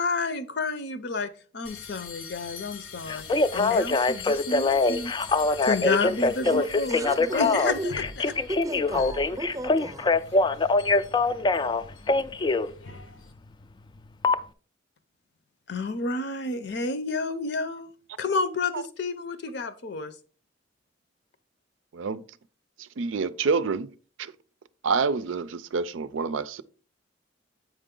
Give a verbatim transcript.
crying, crying. You'd be like, I'm sorry, guys, I'm sorry. We apologize for the delay. All of our agents are still assisting other calls. To continue holding, please press one on your phone now. Thank you. All right. Hey, yo, yo. Come on, Brother Stephen, what you got for us? Well, speaking of children, I was in a discussion with one of my